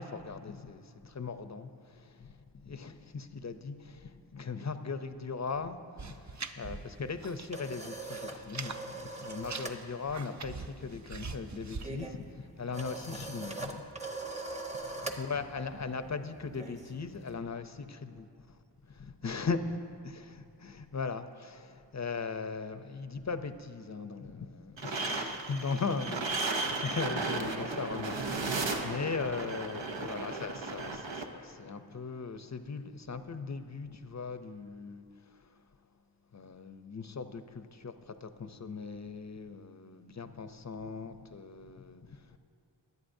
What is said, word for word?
Il faut regarder, c'est très mordant. Et qu'est-ce qu'il a dit? Que Marguerite Duras, euh, parce qu'elle était aussi réalisatrice de films, euh, Marguerite Duras n'a pas écrit que des, euh, des bêtises, elle en a aussi filmé. Ouais, elle, elle n'a pas dit que des bêtises, elle en a aussi écrit beaucoup. Voilà. Euh, il ne dit pas bêtises hein, dans le. Dans, dans, dans sa mais euh, voilà, ça, ça, c'est un peu, c'est un peu le début, tu vois, du, euh, d'une sorte de culture prête à consommer, euh, bien pensante. Euh,